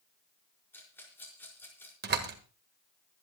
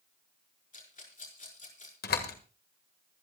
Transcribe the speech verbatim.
(no speech)